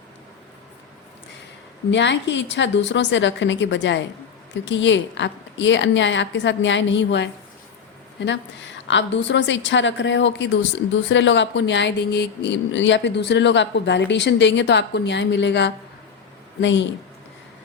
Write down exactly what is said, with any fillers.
न्याय की इच्छा दूसरों से रखने के बजाय, क्योंकि ये आप ये अन्याय, आपके साथ न्याय नहीं हुआ है, है ना, आप दूसरों से इच्छा रख रहे हो कि दूस, दूसरे लोग आपको न्याय देंगे या फिर दूसरे लोग आपको वैलिडेशन देंगे तो आपको न्याय मिलेगा। नहीं,